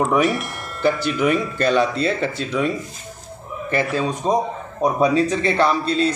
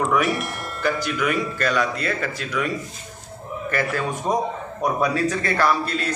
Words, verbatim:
Drawing कच्ची drawing कहलाती है, कच्ची ड्राइंग कहते हैं उसको। और फर्नीचर के काम के लिए